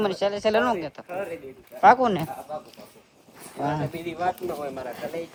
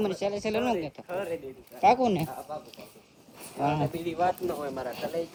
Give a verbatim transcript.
મને છેલ્લે છેલ્લે નો કહેતો પાકું ને?